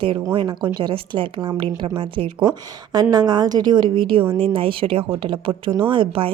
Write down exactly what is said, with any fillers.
தேடுவோம். ஏன்னா கொஞ்சம் ரெஸ்ட்டில் இருக்கலாம் அப்படின்ற மாதிரி இருக்கும். அண்ட் நாங்கள் ஆல்ரெடி ஒரு வீடியோ வந்து இந்த ஐஸ்வர்யா ஹோட்டலில் போட்டிருந்தோம். அது பய